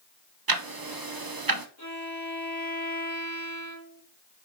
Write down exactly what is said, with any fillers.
(no speech)